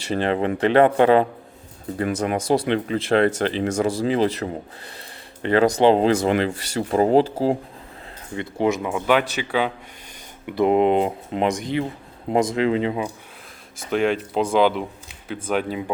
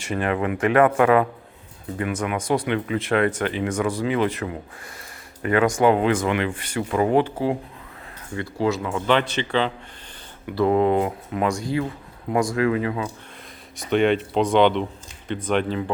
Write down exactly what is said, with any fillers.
Включення вентилятора, бензонасос не включається і не зрозуміло чому. Ярослав визвонив всю проводку від кожного датчика до мозгів. Мозги у нього стоять позаду під заднім бампером.